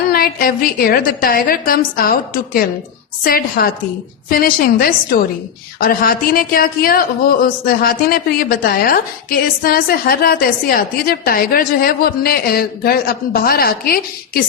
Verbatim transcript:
One night every year the tiger comes out to kill, said हाथी, finishing the story. और हाथी ने क्या किया, वो उस हाथी ने फिर ये बताया कि इस तरह से हर रात ऐसी आती है जब टाइगर जो है वो अपने घर अपने बाहर आके किसी